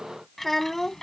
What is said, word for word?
Mommy.